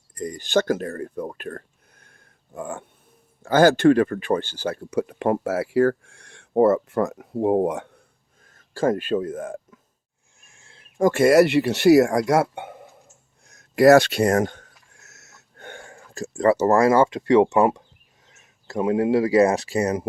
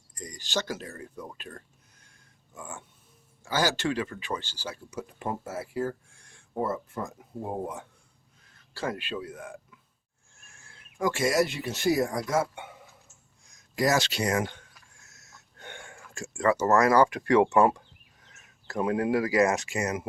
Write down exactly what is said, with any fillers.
a secondary filter. Uh, I have two different choices. I could put the pump back here or up front. We'll uh, kind of show you that. Okay, as you can see, I got gas can, got the line off the fuel pump coming into the gas can.